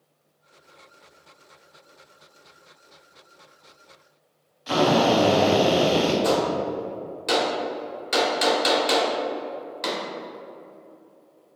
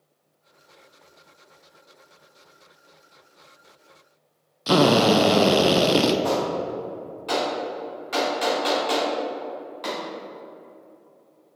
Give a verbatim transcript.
(no speech)